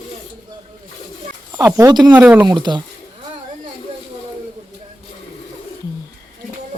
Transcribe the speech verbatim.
ആ പോത്തിന് നിറയെ വെള്ളം കൊടുത്താ?